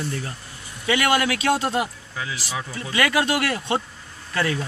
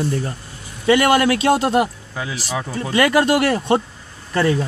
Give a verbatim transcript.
देगा। पहले वाले में क्या होता था, प्ले कर दोगे खुद करेगा।